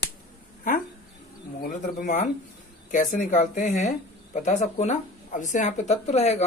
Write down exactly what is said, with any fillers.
हाँ, मोल द्रव्यमान कैसे निकालते हैं पता सबको ना। अब जैसे यहाँ पे तत्व रहेगा